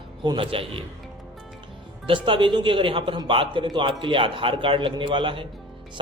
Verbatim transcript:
होना चाहिए। दस्तावेजों की अगर यहाँ पर हम बात करें तो आपके लिए आधार कार्ड लगने वाला है,